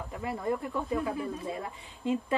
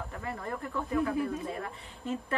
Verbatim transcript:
Tá vendo? Eu que cortei o cabelo dela. Então